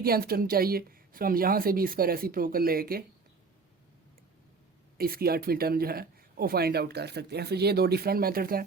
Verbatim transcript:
की nth term चाहिए, सो हम यहाँ से भी इसका रेसिप्रोकल लेके इसकी आठवीं टर्म जो है वो फाइंड आउट कर सकते हैं। सो ये दो डिफरेंट मेथड्स हैं।